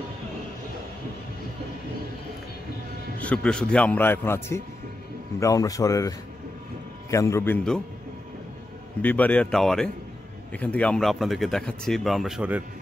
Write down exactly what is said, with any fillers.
সুপ্রিয় সুধী, আমরা এখন আছি ব্রাহ্মণবাড়িয়া শহরের কেন্দ্রবিন্দু বিবারিয়া টাওয়ারে। এখান থেকে আমরা আপনাদেরকে দেখাচ্ছি ব্রাহ্মণবাড়িয়া শহরের